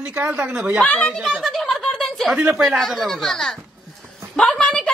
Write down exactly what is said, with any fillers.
निकाल तक ना भैया निकाल तो हमर कर देन से अदिले पहिला आदर लागो भाग माने